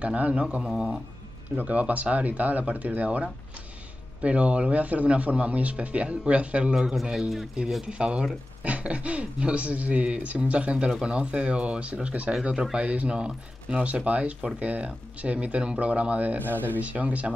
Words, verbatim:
canal, ¿no? Como lo que va a pasar y tal a partir de ahora. Pero lo voy a hacer de una forma muy especial. Voy a hacerlo con el idiotizador. No sé si, si mucha gente lo conoce o si los que seáis de otro país no, no lo sepáis, porque se emite en un programa de, de la televisión que se llama